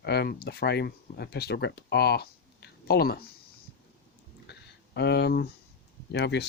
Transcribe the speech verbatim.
um, the frame and pistol grip are polymer. Um, yeah, obviously